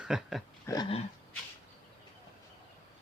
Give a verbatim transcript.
(no speech)